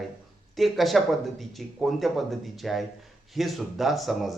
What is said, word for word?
ते कशा पद्धतीचे, कोणत्या पद्धतीचे आहेत हे सुद्धा समजलं.